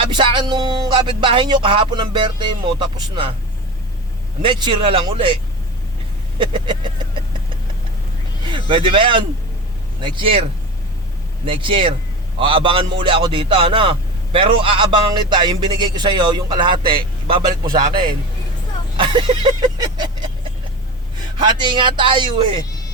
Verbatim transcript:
Sabi sa akin nung kapitbahay nyo, kahapon ang birthday mo, tapos na. Next year na lang uli. Pwede ba yun? Next year. Next year. O, abangan mo uli ako dito, ano? Pero aabangan kita, yung binigay ko sa'yo, yung kalahati, babalik mo sa akin. Hati nga tayo eh.